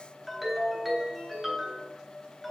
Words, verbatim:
(no speech)